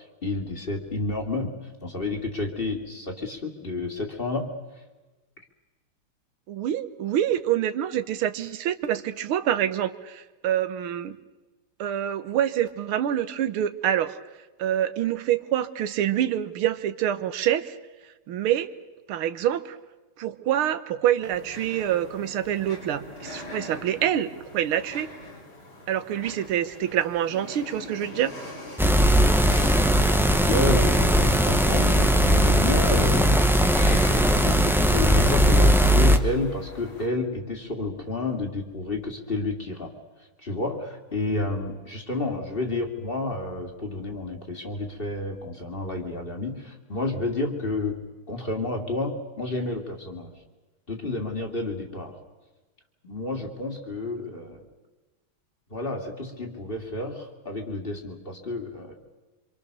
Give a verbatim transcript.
Il décède, il meurt même. Donc ça veut dire que tu as été satisfaite de cette fin-là? Oui, oui, honnêtement, j'étais satisfaite parce que tu vois, par exemple, euh, euh, ouais, c'est vraiment le truc de, alors, euh, il nous fait croire que c'est lui le bienfaiteur en chef, mais, par exemple, pourquoi, pourquoi il a tué, euh, comment il s'appelle l'autre là? Je crois qu'il s'appelait elle. Pourquoi il l'a tué? Alors que lui, c'était, c'était clairement un gentil, tu vois ce que je veux te dire? Elle parce qu'elle était sur le point de découvrir que c'était lui qui rappe, tu vois. Et euh, justement, je vais dire, moi, euh, pour donner mon impression vite fait concernant Light Yagami, moi je vais dire que, contrairement à toi, moi j'ai aimé le personnage. De toutes les manières, dès le départ. Moi, je pense que euh, voilà, c'est tout ce qu'il pouvait faire avec le Death Note. Parce que euh,